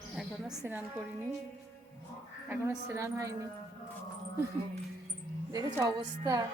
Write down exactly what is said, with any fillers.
এখনো স্নান করিনি, এখনো স্নান হয়নি। দেখেছো অবস্থা।